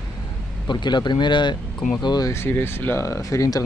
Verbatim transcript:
porque la primera, como acabo de decir, es la Feria Internacional